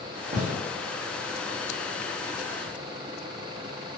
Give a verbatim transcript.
(no speech)